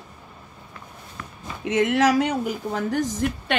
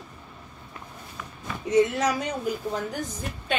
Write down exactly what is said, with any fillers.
இது எல்லாமே உங்களுக்கு வந்து ஜிப்